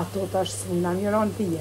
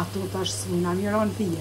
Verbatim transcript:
ato tash s'muna, mi ron thije.